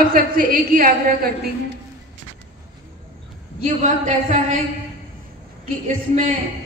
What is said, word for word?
सबसे एक ही आग्रह करती हूँ, ये वक्त ऐसा है कि इसमें